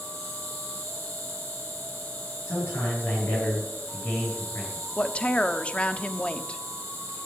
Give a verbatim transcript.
Sometimes I never gained to pray. What terrors round him wait.